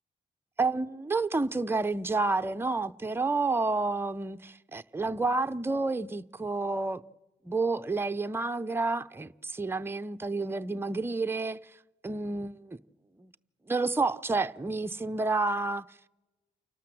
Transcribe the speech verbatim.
Ehm, non tanto gareggiare, no, però, mhmm, ehm, la guardo e dico: "Boh, lei è magra e si lamenta di dover dimagrire." Mhmm, non lo so, cioè mi sembra